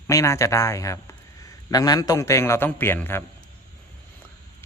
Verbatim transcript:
ไม่น่าจะได้ครับดังนั้นตรงเตงเราต้องเปลี่ยนครับ